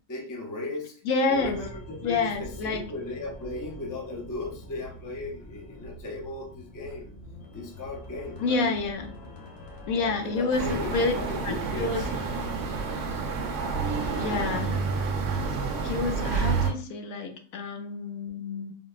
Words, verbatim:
They can race. You Yes, remember the previous the yes, scene like where they are playing with other dudes? They are playing i- in a table this game, this card game, yeah, right? yeah, yeah. And He that's was really really fun. He was, yes. yeah, he was. How do you say, like, um?